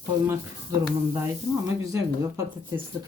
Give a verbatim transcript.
koymak durumundaydım ama güzel oluyor. Patatesli